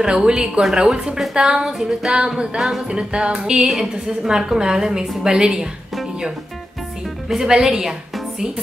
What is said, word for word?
Raúl, y con Raúl siempre estábamos y no estábamos, estábamos y no estábamos. Y entonces Marco me habla y me dice, Valeria. Y yo, sí. Me dice, Valeria, sí.